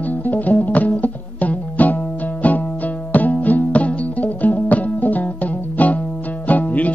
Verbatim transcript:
(no speech)